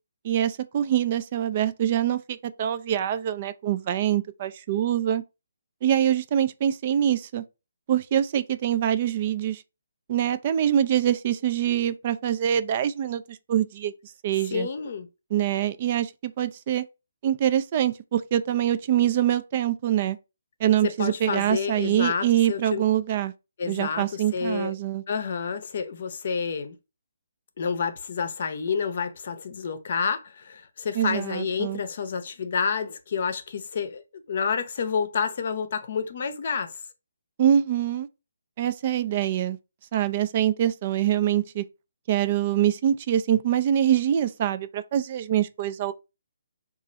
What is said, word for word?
E essa corrida a céu aberto já não fica tão viável, né, com o vento, com a chuva. E aí eu justamente pensei nisso, porque eu sei que tem vários vídeos, né, até mesmo de exercícios de para fazer dez minutos por dia que seja, Sim, né, e acho que pode ser interessante, porque eu também otimizo o meu tempo, né. Eu não você preciso pode pegar, fazer sair exato, e ir seu para algum lugar, eu já exato, faço em você casa. aham, você você não vai precisar sair, não vai precisar se deslocar, você faz aí entre Exato. as suas atividades, que eu acho que você na hora que você voltar, você vai voltar com muito mais gás. Uhum. Essa é a ideia, sabe, essa é a intenção. Eu realmente quero me sentir, assim, com mais energia, sabe, para fazer as minhas coisas ao